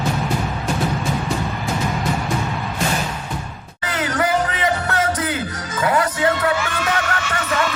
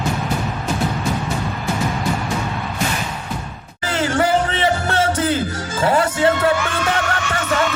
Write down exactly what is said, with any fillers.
โรงเรียนเมืองทีขอเสียงปรบมือต้อนรับทั้งสอง